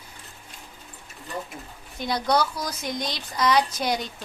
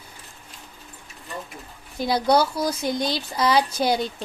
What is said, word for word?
Goku. Sina Goku, si Lips at Cherry two.